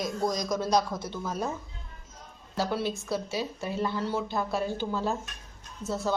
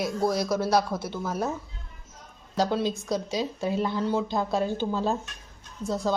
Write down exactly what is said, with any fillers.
गोळे करून दाखवते तुम्हाला. आता पण मिक्स करते. तर हे लहान मोठ्या आकाराचे तुम्हाला जसं